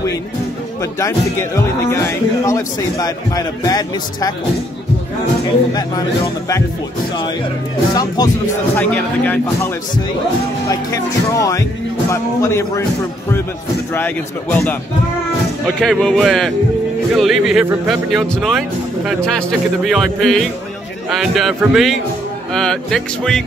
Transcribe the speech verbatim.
win, but don't forget early in the game, Hull F C made, made a bad missed tackle, and from that moment they're on the back foot. So some positives to take out of the game for Hull F C. They kept trying, but plenty of room for improvement for the Dragons, but well done. Okay, well we're going to leave you here from Perpignan tonight. Fantastic at the V I P, and uh, from me, uh, next week